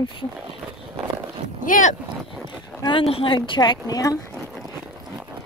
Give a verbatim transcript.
Yep, we're on the home track now.